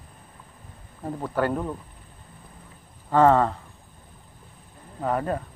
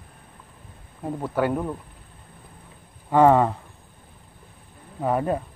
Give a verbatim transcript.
Nah, diputerin dulu. Ah, nggak ada.